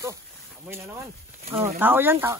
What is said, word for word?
Tuh, amoy na naman. Oh, tao yan, tao.